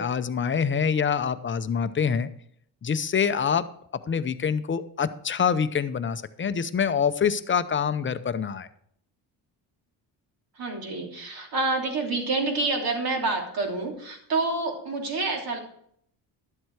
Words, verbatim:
आज़माए हैं या आप आज़माते हैं, जिससे आप अपने वीकेंड को अच्छा वीकेंड बना सकते हैं, जिसमें ऑफ़िस का काम घर पर ना आए? हाँ जी। अ, देखिए वीकेंड की अगर मैं बात करूँ, तो मुझे ऐसा